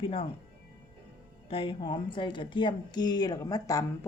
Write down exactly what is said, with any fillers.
พี่น้องไก่หอมใส่กระเทียมจีแล้วก็มาตำ